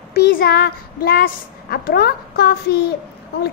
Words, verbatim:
பீஸா, class, அப்புறம் coffee. உங்களுக்கு